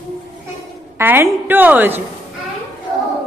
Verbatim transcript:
and toes.